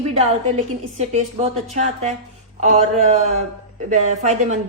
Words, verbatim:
भी डालते हैं, लेकिन इससे टेस्ट बहुत अच्छा आता है और फायदेमंद